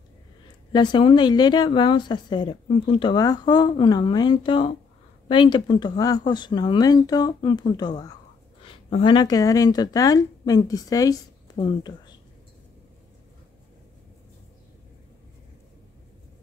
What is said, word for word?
La segunda hilera vamos a hacer un punto bajo, un aumento, veinte puntos bajos, un aumento, un punto bajo. Nos van a quedar en total veintiséis puntos.